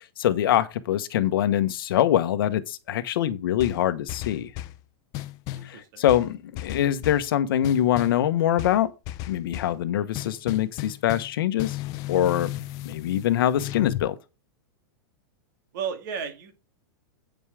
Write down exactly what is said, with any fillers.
So the octopus can blend in so well that it's actually really hard to see. So, is there something you want to know more about? Maybe how the nervous system makes these fast changes? Or maybe even how the skin is built? Well, yeah, you